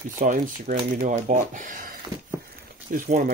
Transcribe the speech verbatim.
If you saw Instagram, you know I bought this one of my